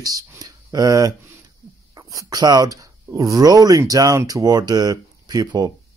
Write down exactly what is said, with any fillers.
uh, cloud rolling down toward the people.